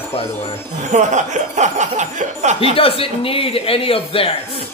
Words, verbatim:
by the way. He doesn't need any of that.